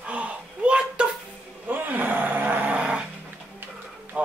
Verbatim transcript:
What the f-